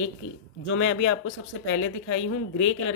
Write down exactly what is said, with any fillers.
एक जो मैं अभी आपको सबसे पहले दिखाई हूँ ग्रे कलर